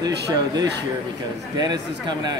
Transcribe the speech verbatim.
this show this year because Dennis is coming out